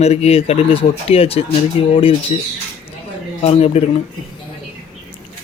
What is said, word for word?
நெருக்கி கடையில் ஒட்டியாச்சு, நெருக்கி ஓடிருச்சு. பாருங்கள் எப்படி இருக்குன்னு.